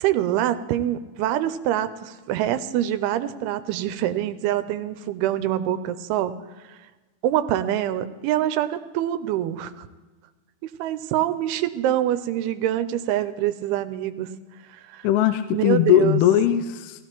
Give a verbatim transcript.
Sei lá, tem vários pratos, restos de vários pratos diferentes. Ela tem um fogão de uma boca só, uma panela, e ela joga tudo. E faz só um mexidão assim gigante e serve para esses amigos. Eu acho que Meu tem do- Deus. dois,